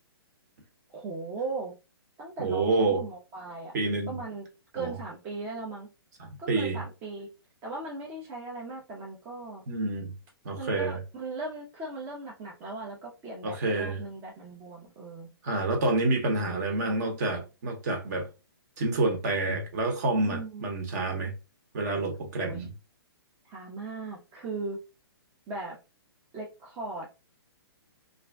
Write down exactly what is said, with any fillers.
โอ้โฮ ตั้งแตโ่อ้โเราช่วง ฮ ม.ปลายอะ ปีหนึ่ง ก็มันเกอ๋อ ิน สาม ปีได้แล้วมั้ง สาม ก็เกิน สาม ปี ปี แต่ว่ามันไม่ได้ใช้อะไรมาก แต่มันก็ อืม โอมเัค นก็ มันเริ่ม เครื่องมันเริ่มหนัก ๆ แล้วอะ แล้วก็เปลี่ยนโอเค แบตไปรอบหนึ่ง แบตมันบวม เออ อ่า แล้วตอนนี้มีปัญหาอะไรมั่ง นอกจาก นอกจากแบบชิ้นส่วนแตก แล้วคอมออะืม มันช้าไหม เวลาโหลดโปรแกรม? โอ้โฮ ช้ามาก คือแบบ เร็กคอร์ด